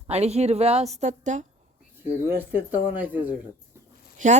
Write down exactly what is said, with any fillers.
आणि हिरव्या असतात त्या हिरव्या असतात तेव्हा नाही ते जळत. ह्या